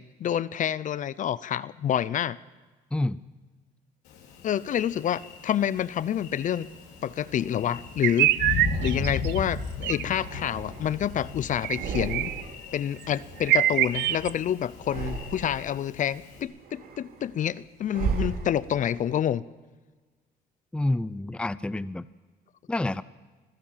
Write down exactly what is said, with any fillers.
โดนแทงโดนอะไรก็ออกข่าวบ่อยมากอืมเออก็เลยรู้สึกว่าทำไมมันทำให้มันเป็นเรื่องปกติเหรอวะหรือหรือยังไงเพราะว่าไอ้ภาพข่าวอ่ะมันก็แบบอุตส่าห์ไปเขียนเป็นเป็นการ์ตูนนะแล้วก็เป็นรูปแบบคนผู้ชายเอามือแทงปึ๊ดปึ๊ดปึ๊ดปึ๊ดอย่างเงี้ยมันมันตลกตรงไหนผมก็งงอืมอาจจะเป็นแบบนั่นแหละครับ